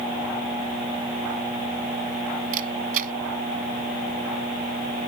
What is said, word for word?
(no speech)